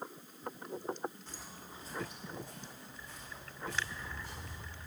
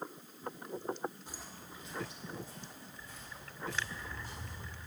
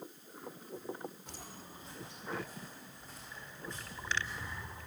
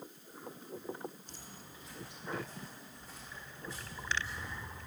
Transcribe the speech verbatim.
(no speech)